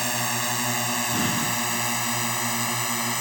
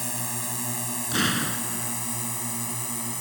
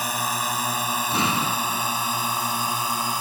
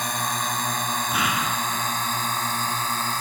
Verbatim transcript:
(no speech)